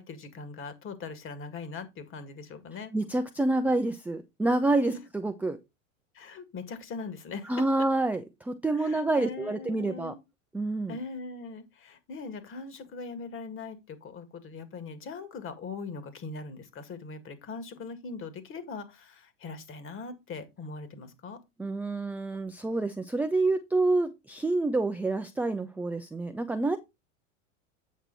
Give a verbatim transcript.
てる時間がトータルしたら長いなっていう感じでしょうかね。めちゃくちゃ長いです。長いです、すごく。めちゃくちゃなんですね。はい、とても長いへです、言われてみれえ。ば。うえん。え。ね、じゃ、間食がやめられないっていうこうことで、やっぱりね、ジャンクが多いのが気になるんですか？それともやっぱり間食の頻度をできれば減らしたいなって思われてますか？うーん、そうですね。それで言うと、頻度を減らしたいの方ですね。なんかな